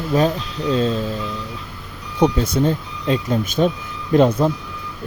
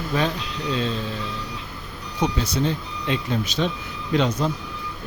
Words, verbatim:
ve e, kubbesini eklemişler. Birazdan